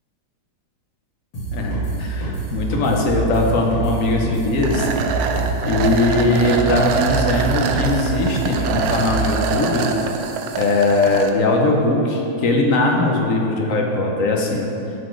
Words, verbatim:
Muito massa. Eu tava falando com um amigo esses dias e ele tava me dizendo que existe um canal no YouTube é, de audiobook que ele narra os livros de Harry Potter. É assim.